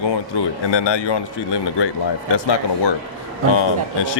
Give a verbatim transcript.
going through it, and then now you're on the street living a great life. That's not going to work. Um, and she